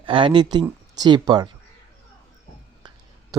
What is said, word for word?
anything cheaper.